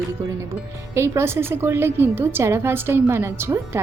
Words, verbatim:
তৈরি করে নেব। এই প্রসেসে করলে কিন্তু যারা ফার্স্ট টাইম বানাচ্ছো